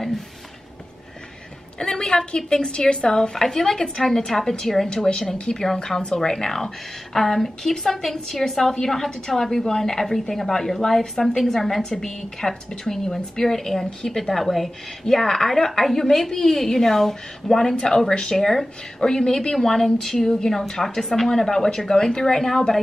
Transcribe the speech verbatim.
And then we have keep things to yourself. I feel like it's time to tap into your intuition and keep your own counsel right now. Um, keep some things to yourself. You don't have to tell everyone everything about your life. Some things are meant to be kept between you and spirit, and keep it that way. Yeah, I don't, I, you may be, you know, wanting to overshare, or you may be wanting to, you know, talk to someone about what you're going through right now, but I